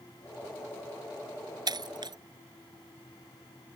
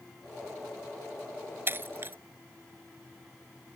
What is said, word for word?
(no speech)